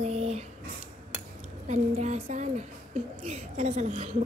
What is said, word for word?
Gue Andrasana salah salah